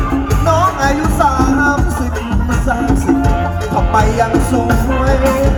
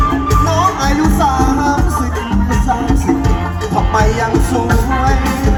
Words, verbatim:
น้องอายุสามสิบสามสิบทำไมยังสวย